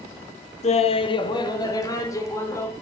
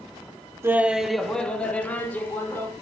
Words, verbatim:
Serio juego de revancha cuando